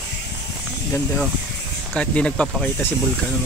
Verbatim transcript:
Ganda oh. Kahit di nagpapakita si Vulcan.